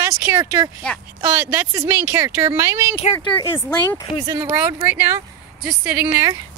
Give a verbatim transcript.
Last character. Yeah. Uh, that's his main character. My main character is Link, who's in the road right now, just sitting there.